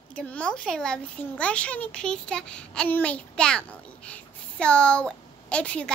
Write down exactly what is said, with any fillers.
The most I love is seeing Glass Shiny Krista and my family. So if you guys